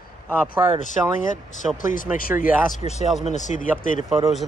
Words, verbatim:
uh, prior to selling it. So please make sure you ask your salesman to see the updated photos of